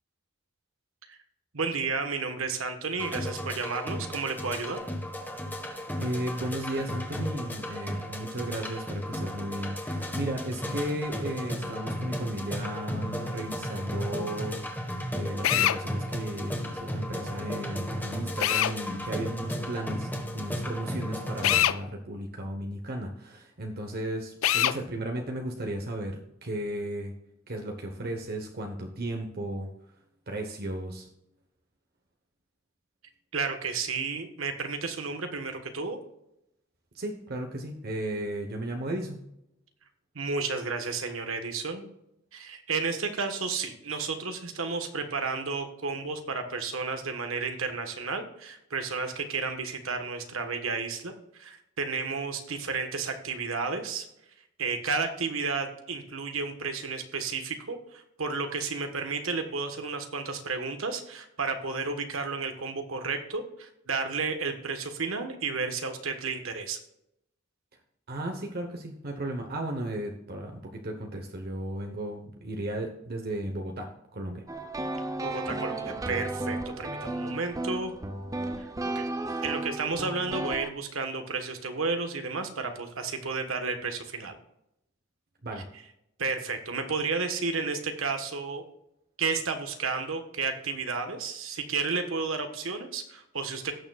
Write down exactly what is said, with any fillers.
Buen día, mi nombre es Anthony, gracias por llamarnos. ¿Cómo le puedo ayudar? Eh, buenos días, Anthony. Eh, muchas gracias por contestarme bien. Mira, es que eh, estamos con mi familia revisando eh, las publicaciones que hizo la empresa en Instagram y que había unos planes, unas promociones para la República Dominicana. Entonces, pues, no sé, primeramente me gustaría saber qué, qué es lo que ofreces, cuánto tiempo, precios. Claro que sí. ¿Me permite su nombre primero que todo? Sí, claro que sí. Eh, yo me llamo Edison. Muchas gracias, señor Edison. En este caso, sí, nosotros estamos preparando combos para personas de manera internacional, personas que quieran visitar nuestra bella isla. Tenemos diferentes actividades. Eh, cada actividad incluye un precio en específico, por lo que si me permite le puedo hacer unas cuantas preguntas para poder ubicarlo en el combo correcto, darle el precio final y ver si a usted le interesa. Ah, sí, claro que sí, no hay problema. Ah, bueno, eh, para un poquito de contexto, yo vengo, iría desde Bogotá, Colombia. Bogotá, Colombia. Perfecto, permítame un momento. Ok. En lo que estamos hablando voy a ir buscando precios de vuelos y demás para po- así poder darle el precio final. Vale. Perfecto. ¿Me podría decir en este caso qué está buscando, qué actividades? Si quiere le puedo dar opciones o si usted